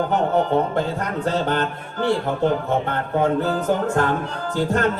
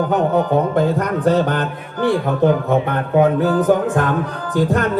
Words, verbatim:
เฮาเอาของไปท่านใส่บาตรมีข้าวต้มข้าวปาดก่อนหนึ่งสองสามสี่ท่าน